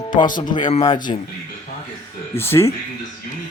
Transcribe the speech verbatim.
possibly imagine. You see?